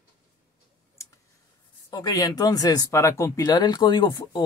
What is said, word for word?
Ok, entonces para compilar el código